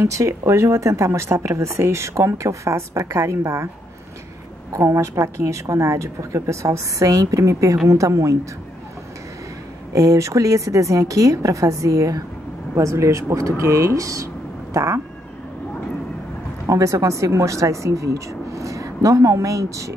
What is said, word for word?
Gente, hoje eu vou tentar mostrar pra vocês como que eu faço pra carimbar com as plaquinhas Conad, porque o pessoal sempre me pergunta muito. É, eu escolhi esse desenho aqui pra fazer o azulejo português, tá? Vamos ver se eu consigo mostrar isso em vídeo. Normalmente,